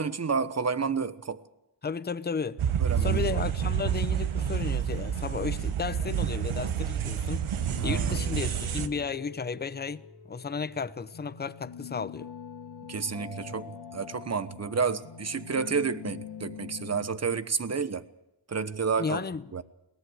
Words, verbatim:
için daha kolaymandı kod. Tabii tabii tabii. Öğrenmem. Sonra bir de akşamları da İngilizce kursu öğreniyoruz ya. Sabah işte derslerin oluyor bir de dersleri gidiyorsun. E, yurt dışında yaşıyorsun bir ay, üç ay, beş ay. O sana ne kadar katkı, sana o kadar katkı sağlıyor. Kesinlikle çok çok mantıklı. Biraz işi pratiğe dökmek dökmek istiyorsun. Aslında teori kısmı değil de pratikte daha yani, katkı.